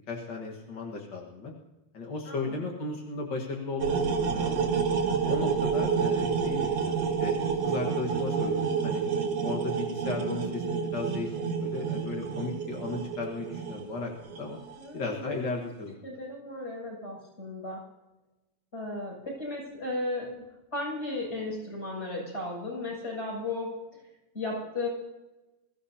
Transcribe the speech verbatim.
Birkaç tane enstrüman da çaldım ben. Hani, o A! söyleme konusunda başarılı olduğumu düşünüyorum. O noktada, eee, şeyi düşünüyorum, işte, kız arkadaşıma söyledim. Hani, orada bilgisayarda onun sesini biraz değiştirip, böyle, eee, böyle, komik bir anı çıkarmayı düşünüyorum. Var aklımda ama biraz daha ileride tabii bu. Fikirlerim var, evet, aslında. Eee, peki mes eee, hangi enstrümanları çaldın? Mesela bu yaptığın